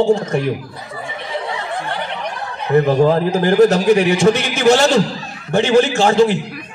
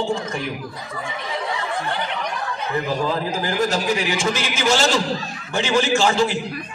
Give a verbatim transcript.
को मत कहियो। भगवान, ये तो मेरे को धमकी दे रही है। छोटी गिनती बोला तू, बड़ी बोली काट दूंगी।